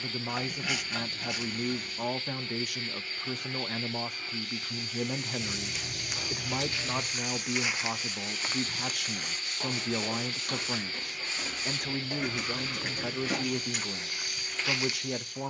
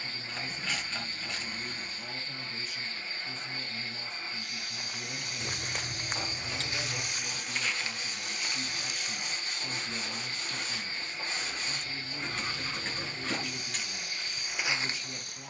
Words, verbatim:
The demise of his aunt had removed all foundation of personal animosity between him and Henry. It might not now be impossible to detach him from the alliance of France, and to renew his own confederacy with England, from which he had formerly